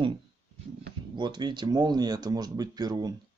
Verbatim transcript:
Вот видите, молния, это может быть Перун.